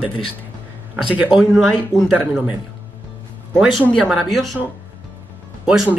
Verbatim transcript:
de triste. Así que hoy no hay un término medio. O es un día maravilloso o es un día